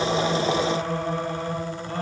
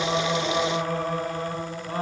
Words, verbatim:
(no speech)